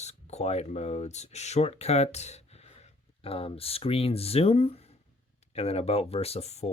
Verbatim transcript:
quiet modes, shortcut, um, screen zoom, and then about Versa four.